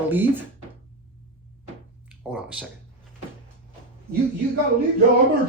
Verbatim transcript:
leave. Hold on a second. You you gotta leave. Yeah, I'm gonna